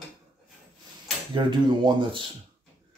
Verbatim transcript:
You got to do the one that's